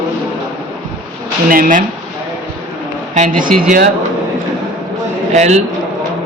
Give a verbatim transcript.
in mm, and this is your L